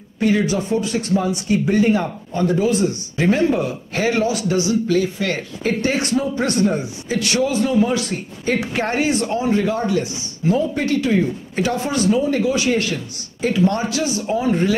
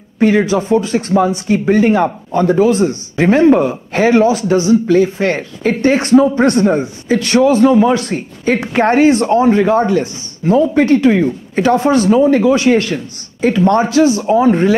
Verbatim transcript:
periods of four to six months keep building up on the doses. Remember, hair loss doesn't play fair. It takes no prisoners. It shows no mercy. It carries on regardless. No pity to you. It offers no negotiations. It marches on relentlessly.